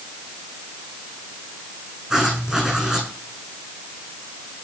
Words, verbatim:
(no speech)